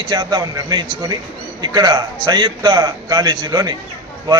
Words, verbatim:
చేద్దామని నిర్ణయించుకొని ఇక్కడ సంయుక్త కాలేజీలోని